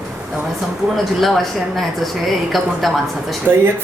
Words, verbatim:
त्यामुळे संपूर्ण जिल्हावासियांना ह्याचं श्रेय एका कोणत्या माणसाचं श्रेय.